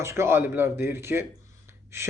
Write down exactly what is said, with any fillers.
Başqa alimlər deyir ki,